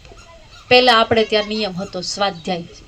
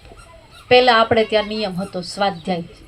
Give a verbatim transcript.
પહેલાં આપણે ત્યાં નિયમ હતો સ્વાધ્યાય,